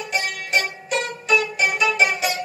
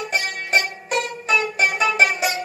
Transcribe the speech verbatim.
(no speech)